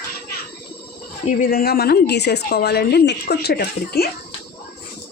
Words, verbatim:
ఈ విధంగా మనం గీసేసుకోవాలండి. నెక్ వచ్చేటప్పటికి